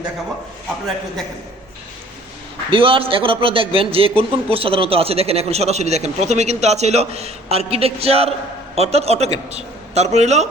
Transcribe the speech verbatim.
দেখাবো, আপনারা একটু দেখেন ভিউয়ার্স। এখন আপনারা দেখবেন যে কোন কোন কোর্স সাধারণত আছে। দেখেন এখন সরাসরি দেখেন, প্রথমে কিন্তু আছে হলো আর্কিটেকচার অর্থাৎ অটোক্যাড, তারপর হলো